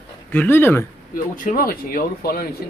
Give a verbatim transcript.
Güllüyle mi? Ya uçurmak için, yavru falan için